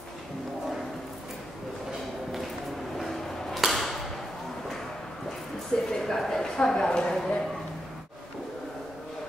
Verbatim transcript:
Let's see if they've got that tug out of it.